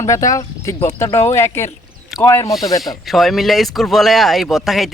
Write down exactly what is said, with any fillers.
বেতাল ঠিক ভত্তাটাও একের কয়ের মতো বেতাল। সবাই মিলে স্কুল বলে এই ভত্তা খাইতে